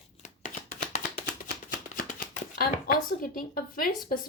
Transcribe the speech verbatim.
I'm also getting a very specific